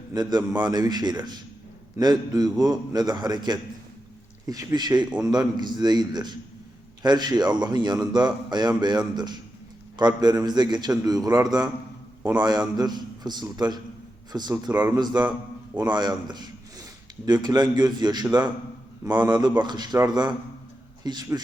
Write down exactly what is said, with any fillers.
ne de manevi şeyler. Ne duygu ne de hareket. Hiçbir şey ondan gizli değildir. Her şey Allah'ın yanında ayan beyandır. Kalplerimizde geçen duygular da ona ayandır. Fısıltı, fısıltılarımız da ona ayandır. Dökülen gözyaşı da, manalı bakışlar da hiçbir